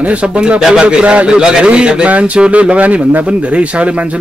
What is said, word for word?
सबभन्दा पहिलो कुरा यो धेरै मान्छेले लगानी भन्दा पनि धेरै हिसाबले मान्छे